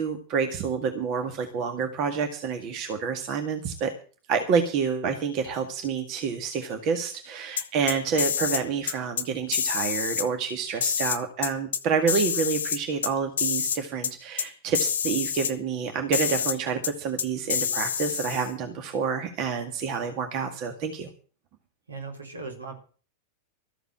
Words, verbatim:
do breaks a little bit more with like longer projects than I do shorter assignments, but I, like you, I think it helps me to stay focused and to prevent me from getting too tired or too stressed out. Um, but I really, really appreciate all of these different tips that you've given me. I'm going to definitely try to put some of these into practice that I haven't done before and see how they work out. So thank you. Yeah, no, for sure. It was my